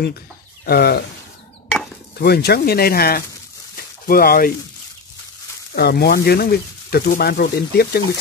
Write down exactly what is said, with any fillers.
vừa trắng như này thà vừa rồi món dưới nó việc từ tua ban protein tiếp chẳng việc